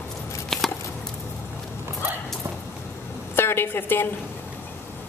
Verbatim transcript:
thirty fifteen.